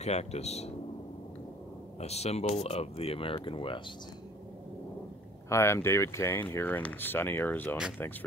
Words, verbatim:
Cactus, a symbol of the American West. Hi, I'm David Kane here in sunny Arizona. Thanks for